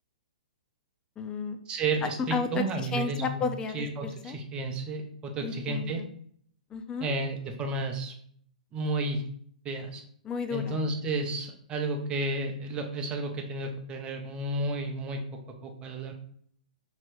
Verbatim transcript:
Mm, Ser ah, mm, estricto a niveles autoexigencia, muy ¿podría sí, decirse? autoexigense autoexigente, Entiendo. Ujú. eh, de formas muy feas. Muy duras. Entonces, algo que lo es algo que he tenido que aprender muy, muy poco a poco a lo largo.